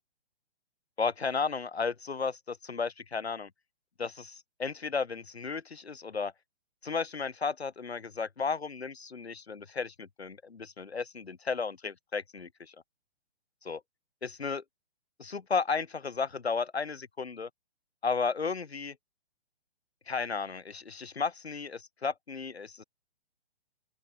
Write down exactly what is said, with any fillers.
Boah, keine Ahnung, als so was, dass zum Beispiel keine Ahnung, dass es entweder, wenn's nötig ist oder zum Beispiel mein Vater hat immer gesagt: „Warum nimmst du nicht, wenn du fertig mit dem bist mit dem Essen, den Teller und trä trägst ihn in die Küche?“ So, ist 'ne super einfache Sache, dauert eine Sekunde, aber irgendwie keine Ahnung, ich ich ich mache es nie, es klappt nie, es ist